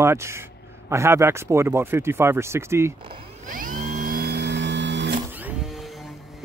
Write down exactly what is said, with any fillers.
much. I have expoed about fifty-five or sixty